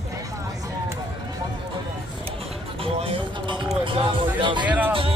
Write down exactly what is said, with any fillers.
Era